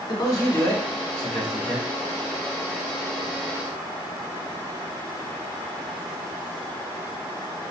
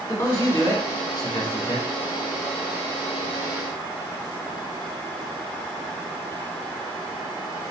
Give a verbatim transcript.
Suppose you do it, suggested Dick.